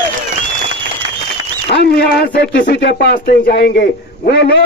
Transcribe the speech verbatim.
हम यहां से किसी के पास नहीं जाएंगे। वो लोग